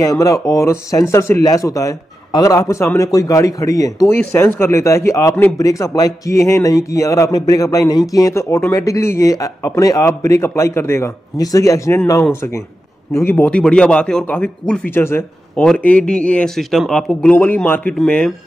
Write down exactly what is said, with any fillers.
Camera और sensor से lace होता है। अगर आपके सामने कोई गाड़ी खड़ी है तो ये सेंस कर लेता है कि आपने ब्रेक्स अप्लाई किए हैं नहीं किए। अगर आपने ब्रेक अप्लाई नहीं किए हैं तो ऑटोमेटिकली ये अपने आप ब्रेक अप्लाई कर देगा, जिससे कि एक्सीडेंट ना हो सके, जो कि बहुत ही बढ़िया बात है और काफ़ी कूल फीचर्स है। और A D A S system आपको ग्लोबली मार्केट में